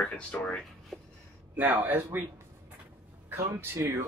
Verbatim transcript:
American story. Now, as we come to